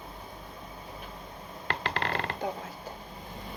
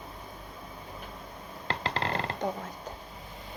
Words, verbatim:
Давайте.